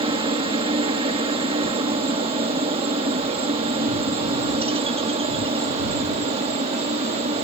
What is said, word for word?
(no speech)